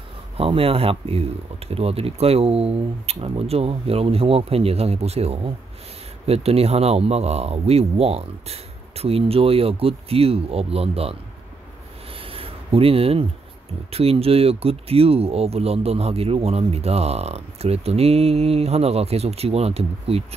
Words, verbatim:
How may I help you? 어떻게 도와드릴까요? 먼저 여러분 형광펜 예상해 보세요. 그랬더니 하나 엄마가 We want to enjoy a good view of London. 우리는 to enjoy a good view of London 하기를 원합니다. 그랬더니 하나가 계속 직원한테 묻고 있죠.